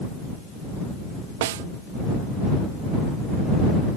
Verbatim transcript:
(no speech)